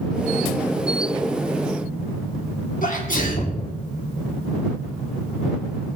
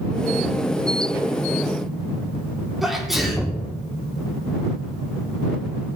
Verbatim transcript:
(no speech)